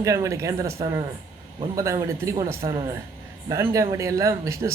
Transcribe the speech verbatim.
நான்காம் வீடு கேந்திரஸ்தானம், ஒன்பதாம் வீடு திரிகோணஸ்தானம், நான்காம் வீடு எல்லாம் விஷ்ணு